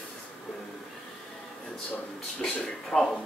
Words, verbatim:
and some specific problem